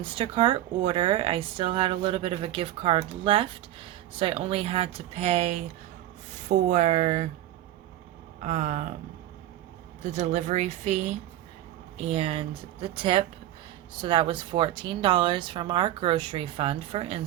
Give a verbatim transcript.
Instacart order. I still had a little bit of a gift card left, so I only had to pay for um, the delivery fee and the tip. So that was fourteen dollars from our grocery fund for Instacart.